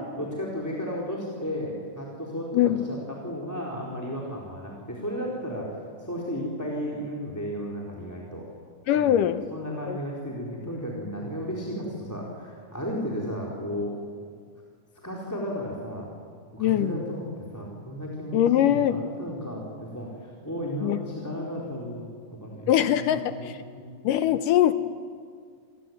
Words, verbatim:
どっちかというと上から落としてパッとそういう形しちゃった方があんまり違和感はなくて、それだったらそういう人いっぱいいるので世の中に意外と、うん、そんな感じがしてるんで、とにかく何が嬉しいかっていうとさ、歩いててさ、こうスカスカだからさ、風だと思ってさ、こんな気持ちいいのがあったのかってさ、おい今まで知らなかったのとかね。ね、人